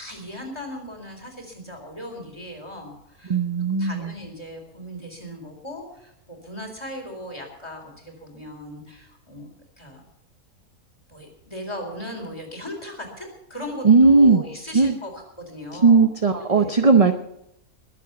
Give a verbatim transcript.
다 이해한다는 거는 사실 진짜 어려운 일이에요. 그리고 음. 당연히 인제 고민되시는 거고 뭐 문화 차이로 약간 어떻게 보면 어 그러니까 뭐 내가 오는 뭐 이렇게 현타 같은 그런 것도 음. 있으실 것 같거든요. 진짜 어 네. 지금 말